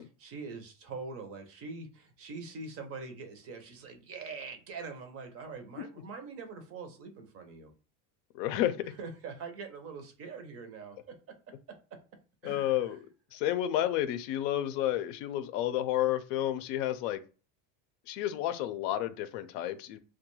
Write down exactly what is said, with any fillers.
She is total, like, she she sees somebody getting stabbed, she's like, "Yeah, get him." I'm like, "Alright, mind remind me never to fall asleep in front of you." Right. I'm getting a little scared here now. Uh, same with my lady, she loves, like she loves all the horror films, she has, like she has watched a lotta different types, you